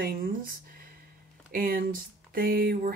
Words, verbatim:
things, and they were